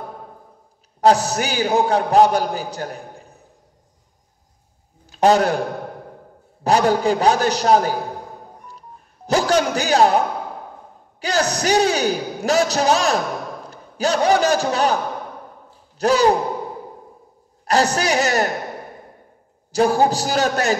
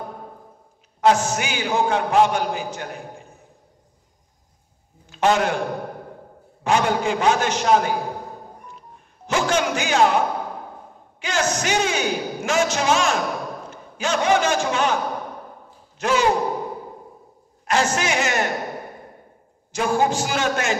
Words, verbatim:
Asir होकर बाबल में चले गए और बाबल के बादशाह ने हुक्म दिया कि असीरी नौजवान या वो नौजवान जो ऐसे हैं जो खूबसूरत है,